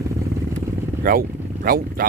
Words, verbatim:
rượu rượu trời